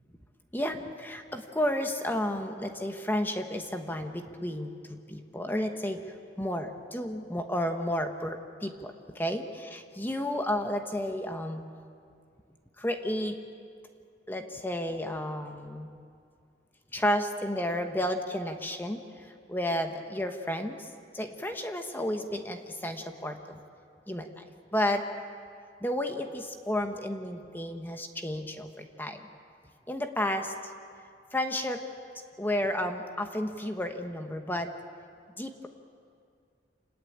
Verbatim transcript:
Yeah, of course. Um, let's say friendship is a bond between two people, or let's say more, two more or more per people. Okay, you uh, let's say um, create, let's say um, trust in there, build connection with your friends. Say friendship has always been an essential part of human life, but the way it is formed and maintained has changed over time. In the past, friendships were um, often fewer in number but deeper.